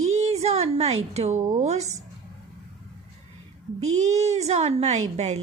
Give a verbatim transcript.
B is on my toes. B is on my belly.